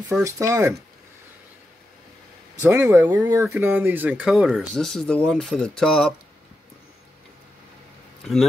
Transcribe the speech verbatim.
First time. So anyway, we're working on these encoders. This is the one for the top. And then